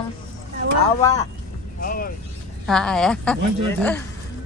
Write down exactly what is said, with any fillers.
આવા હા